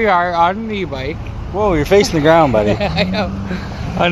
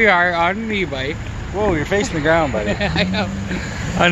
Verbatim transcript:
We are on an e-bike. Whoa, you're facing the ground, buddy. I know.